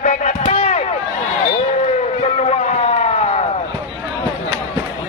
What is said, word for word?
back attack. Oh, keluar.